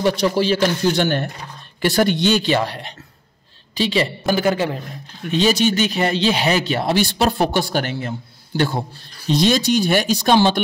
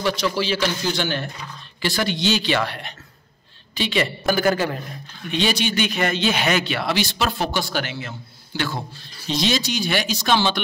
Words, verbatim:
बच्चों को ये कन्फ्यूज़न है कि सर ये क्या है, ठीक है, बंद करके बैठे, ये चीज़ दिख है, ये है क्या, अब इस पर फोकस करेंगे हम। देखो ये चीज़ है, इसका मतलब